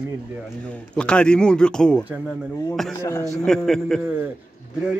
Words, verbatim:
القادمون بقوه تماما. هو من من من الدراري